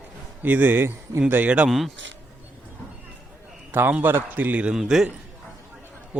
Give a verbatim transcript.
இது இந்த இடம் தாம்பரத்தில் இருந்து